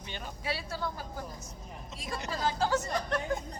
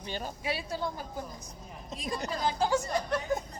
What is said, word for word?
Hirap. Ganito lang magpunas. Ikot mo lang, tapos yun.